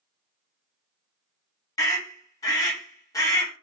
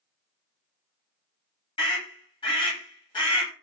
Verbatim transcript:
(no speech)